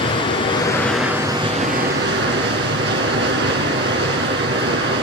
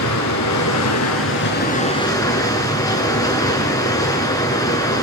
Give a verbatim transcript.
(no speech)